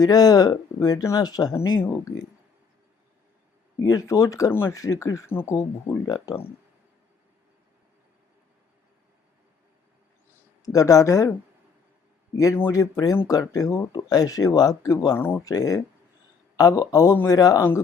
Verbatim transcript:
विरह वेदना सहनी होगी, ये सोचकर मैं श्री कृष्ण को भूल जाता हूँ। गदाधर, यदि मुझे प्रेम करते हो तो ऐसे वाक्य बाणों से अब और मेरा अंग